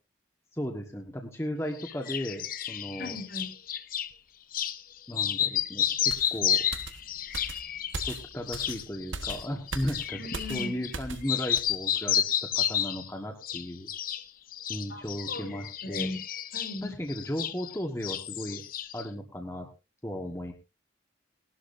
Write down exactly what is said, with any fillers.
そうですよね。多分駐在とかで、その、なんだろうね、結構、規則正しいというか、なんかそういう感じのライフを送られてた方なのかなっていう印象を受けまして、確かにけど情報統制はすごいあるのかなとは思い